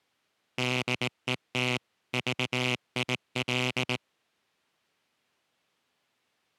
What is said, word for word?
(no speech)